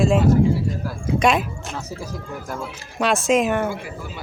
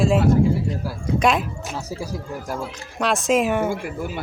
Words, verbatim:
काय मासे कसे खेळतात मासे हा